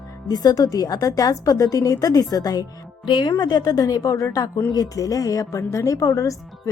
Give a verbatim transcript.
दिसत होती आता त्याच पद्धतीने इथं दिसत आहे. ग्रेव्हीमध्ये आता धने पावडर टाकून घेतलेले आहे आपण. धने पावडर